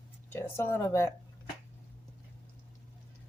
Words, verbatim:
Just a little bit.